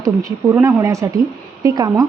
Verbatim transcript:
तुमची पूर्ण होण्यासाठी ती कामं